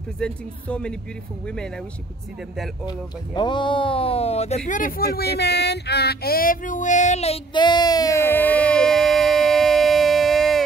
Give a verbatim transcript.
presenting so many beautiful women. I wish you could see them. They're all over here. Oh, the beautiful women are everywhere like this.